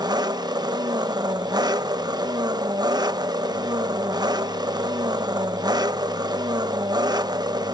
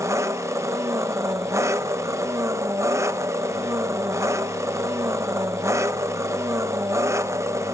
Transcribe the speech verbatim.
(no speech)